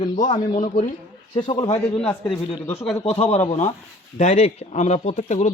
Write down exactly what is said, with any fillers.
শুনবো আমি মনে করি সে সকল ভাইদের জন্য আজকের এই ভিডিওটি। দর্শক কাছে কথা বাড়াবো না, ডাইরেক্ট আমরা প্রত্যেকটা গরু